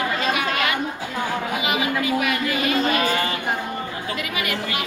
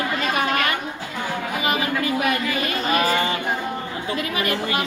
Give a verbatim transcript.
pernikahan, pengalaman pribadi. Dari mana ya?